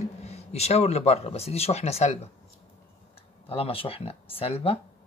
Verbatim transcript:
يشاور لبره، بس دي شحنة سالبة. طالما شحنة سالبة